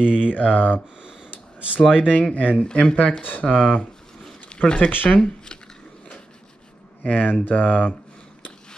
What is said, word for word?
the uh, sliding and impact uh, protection, and uh,